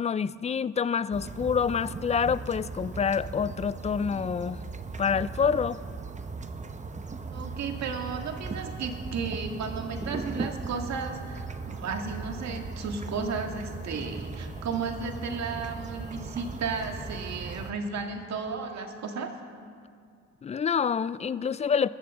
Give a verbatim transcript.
tono distinto, más oscuro, más claro, puedes comprar otro tono para el forro. Ok, pero ¿no piensas que, que cuando metas las cosas, así no sé, sus cosas, este, como es de tela muy lisita, se resbalen todo las cosas? No, inclusive le